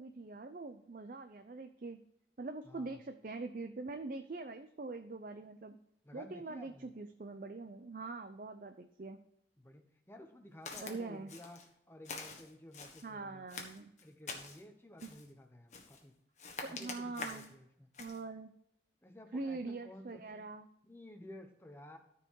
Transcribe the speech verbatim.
हुई थी यार, वो मजा आ गया था देख के। मतलब उसको देख हाँ सकते हैं रिपीट पे, मैंने देखी है भाई उसको एक दो बारी, मतलब दो लगान तीन देखी बार है देख आपने? चुकी हूँ उसको मैं। बढ़िया मूवी, हाँ बहुत बार देखी है। बढ़िया यार, उसमें दिखाता है ना बढ़िया वो है। इंडिया और इंग्लैंड के बीच में मैचेस हो रहे हैं हाँ क्रिकेट में, ये अच्छी बात मूवी दिखाता है वो काफी, काफी अच्छी हाँ। दिखाई देती है उसमें। और वैसे आपको थ्री एक्टर इडियट्स कौन सबसे, वगैरह। नहीं इडियट्स तो यार